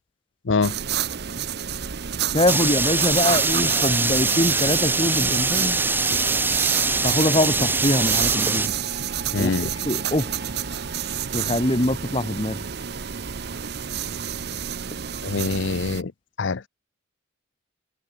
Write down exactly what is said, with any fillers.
اه. تاخد يا باشا بقى ايه كوبايتين ثلاثه كيلو بالجمبري، تاخدها تقعد تصفيها من حاجه البريد. اوف امم. اوف اوف. تخلي الماء تطلع في دماغك. إيه عارف.